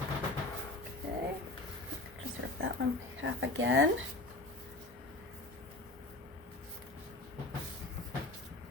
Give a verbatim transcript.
Okay, just rip that one half again.